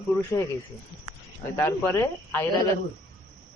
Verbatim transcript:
পুরুষ হয়ে গেছে। তারপরে আইরা